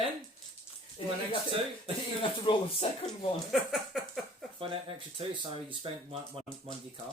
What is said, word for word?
Then, for an extra two. Then you're going to have to roll the second one. For an extra two, so you spent one, one, one d card.